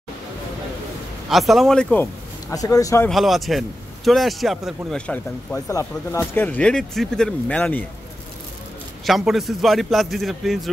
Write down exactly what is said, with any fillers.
আসসালামু আলাইকুম, আশা করি সবাই ভালো আছেন। চলে আসছি আপনাদের পূর্ণিমার শাড়িতে। আমি ফয়সাল আপনাদের জন্য আজকে রেডি থ্রি পিসের মেলা নিয়ে। সম্পূর্ণ Swiss body plus digital print